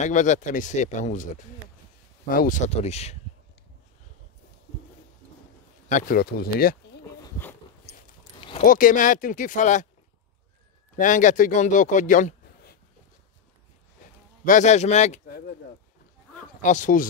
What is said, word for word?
Megvezettem és szépen húzod. Már húzhatod is. Meg tudod húzni, ugye? Oké, okay, mehetünk kifele. Ne engedd, hogy gondolkodjon. Vezesd meg. Azt húzz.